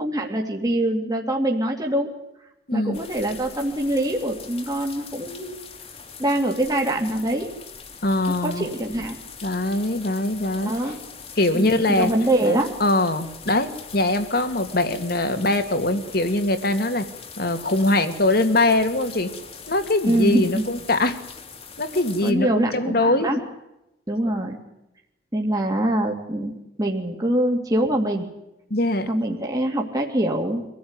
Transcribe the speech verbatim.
Không hẳn là chỉ vì là do mình nói chưa đúng, mà cũng Ừm. có thể là do tâm sinh lý của, ừm, con nó cũng đang ở cái giai đoạn nào đấy, nó khó Ờ. chịu chẳng hạn. Đấy, đấy, đấy. Đó, Kiểu thì như thì có là vấn đề đó. ờ, đấy, nhà em có một bạn, ờ, ba tuổi, kiểu như, người ta nói là, ờ, khủng hoảng tuổi lên ba, đúng không chị? Nói cái gì nó Ừm. cũng cãi, nói cái Có gì nó nhiều cũng dạng chống khủng hoảng đối. lắm. Đúng rồi. Nên là á, ừm, mình cứ chiếu vào mình, Yeah. xong mình sẽ học cách hiểu.